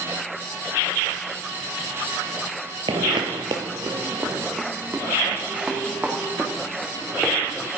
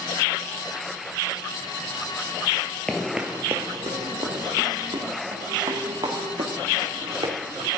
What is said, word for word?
(no speech)